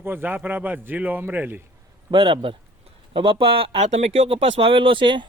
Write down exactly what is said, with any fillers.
જાફરાબાદ જિલ્લો અમરેલી. બરાબર. બાપા આ તમે કયો કપાસ વાવેલો છે?